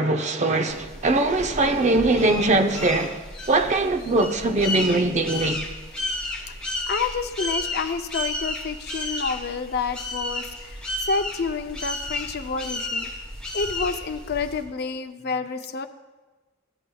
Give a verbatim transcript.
bookstores. I'm always finding hidden gems there. What kind of books have you been reading lately? I just finished a historical fiction novel that was set during the French Revolution. It was incredibly well researched.